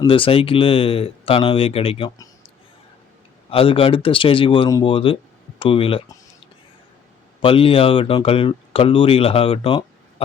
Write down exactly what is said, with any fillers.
அந்த சைக்கிளு தானாகவே கிடைக்கும். அதுக்கு அடுத்த ஸ்டேஜுக்கு வரும்போது டூ வீலர். பள்ளி ஆகட்டும், கல் கல்லூரிகளாகட்டும்,